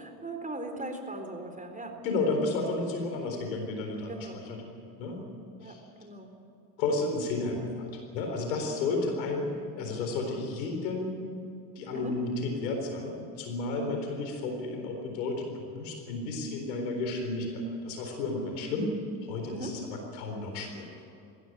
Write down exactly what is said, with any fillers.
Ja, kann man sich gleich sparen, so ungefähr, ja. Genau, dann bist du einfach nur zu jemand anders gegangen, der deine Daten Genau. speichert, ne? Ja, genau. Kostet 'n Zehner im Monat, ne? Also, das sollte einem also, das sollte jedem die Mhm. Anonymität wert sein, zumal natürlich V P N auch bedeutet, du büßt ein bisschen deiner Geschwindigkeit ein. Das war früher mal ganz schlimm, heute ist Mhm. es aber kaum noch spürbar.